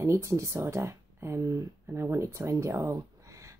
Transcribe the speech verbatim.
an eating disorder, um, and I wanted to end it all.